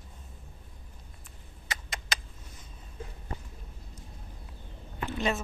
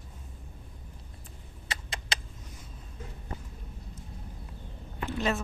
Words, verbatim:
Les